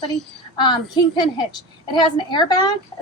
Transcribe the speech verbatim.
Um, Kingpin hitch. It has an airbag,